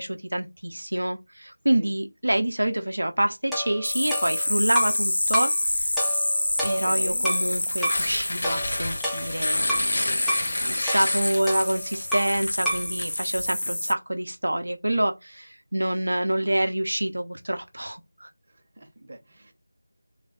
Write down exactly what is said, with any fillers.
piaciuti tantissimo. Quindi lei di solito faceva pasta e ceci e poi frullava tutto, però io comunque il sapore, la consistenza, quindi facevo sempre un sacco di storie. Quello non, non le è riuscito purtroppo. Beh.